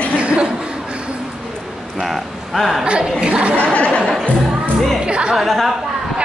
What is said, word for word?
น่ะอ่านี่เออนะครับ